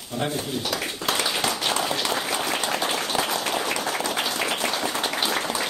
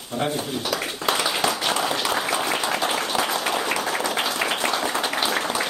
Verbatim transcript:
Panagia Christi.